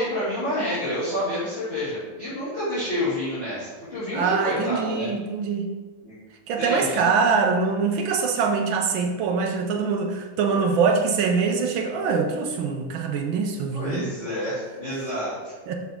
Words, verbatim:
para mim é uma regra, eu só bebo cerveja. E nunca deixei o vinho nessa, porque o vinho é Ah, coitado, entendi, né? entendi. Que é até mais É, caro, não, não fica socialmente aceito. Pô, imagina todo mundo tomando vodka e cerveja, você chega, ah, eu trouxe um Cabernet Sauvignon. pois é, exato.